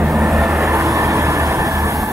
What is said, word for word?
(no speech)